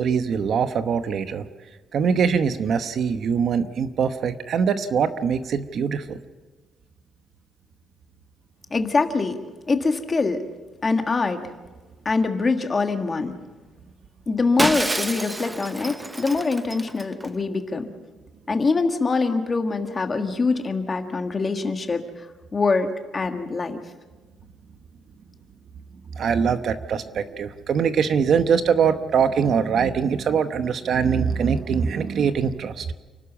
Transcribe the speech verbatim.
stories we laugh about later. Communication is messy, human, imperfect, and that's what makes it beautiful. Exactly. It's a skill, an art, and a bridge all in one. The more we reflect on it, the more intentional we become. And even small improvements have a huge impact on relationship, work, and life. I love that perspective. Communication isn't just about talking or writing, it's about understanding, connecting, and creating trust.